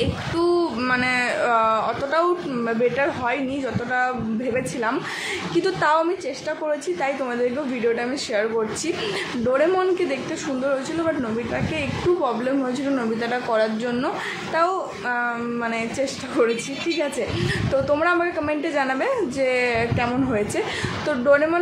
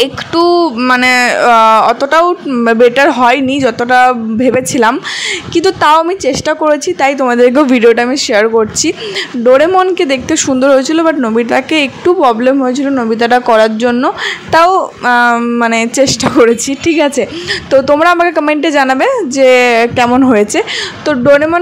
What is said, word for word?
একটু মানে অতটাও বেটার হয়নি যতটা ভেবেছিলাম, কিন্তু তাও আমি চেষ্টা করেছি, তাই তোমাদেরকেও ভিডিওটা আমি শেয়ার করছি। ডোরেমনকে দেখতে সুন্দর হয়েছিল, বাট নোবিতাকে একটু প্রবলেম হয়েছিল নোবিতাটা করার জন্য, তাও মানে চেষ্টা করেছি, ঠিক আছে। তো তোমরা আমাকে কমেন্টে জানাবে যে কেমন হয়েছে। তো ডোরেমন